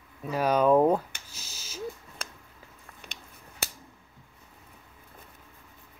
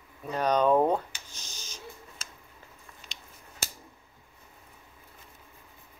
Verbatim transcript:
No.